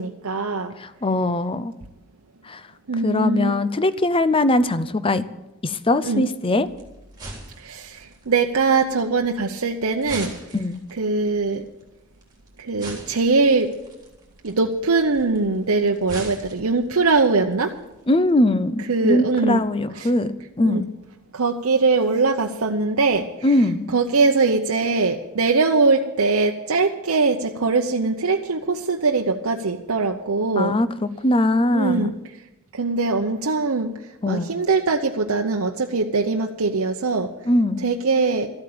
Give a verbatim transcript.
그러니까 어, 그러면 음, 트레킹 할 만한 장소가 있어? 음. 스위스에? 내가 저번에 갔을 때는 음. 그, 그 제일 높은 데를 뭐라고 했더라? 융프라우였나? 음, 그, 응, 융프라우요흐. 음. 응. 거기를 올라갔었는데 음. 거기에서 이제 내려올 때 짧게 이제 걸을 수 있는 트레킹 코스들이 몇 가지 있더라고. 아, 그렇구나. 음. 근데 엄청 막 어. 힘들다기보다는 어차피 내리막길이어서 음. 되게